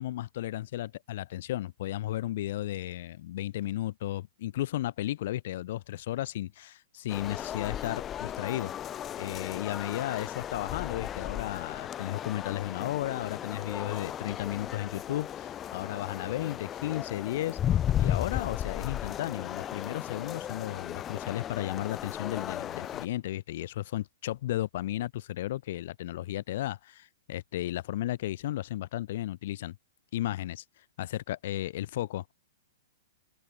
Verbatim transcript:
como más tolerancia a la, te- a la atención. Podíamos ver un video de veinte minutos, incluso una película, ¿viste? De dos, tres horas sin, sin necesidad de estar distraído. Eh, y a medida de eso está bajando, ¿viste? Ahora tenés documentales de una hora, ahora tenés videos de treinta minutos en YouTube, ahora bajan a veinte, quince, diez, y ahora, o sea, es instantáneo. Los primeros segundos son los, los cruciales para llamar la atención del, del- del cliente, ¿viste? Y eso son chop de dopamina a tu cerebro que la tecnología te da. Este, y la forma en la que edición lo hacen bastante bien, utilizan imágenes, acerca, eh, el foco.